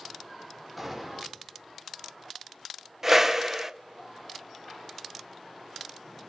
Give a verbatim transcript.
(no speech)